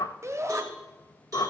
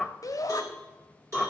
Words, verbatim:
(no speech)